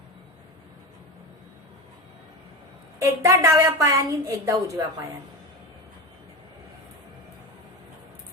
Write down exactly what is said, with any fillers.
एकदा डाव्या पायाने एकदा उजव्या पायाने.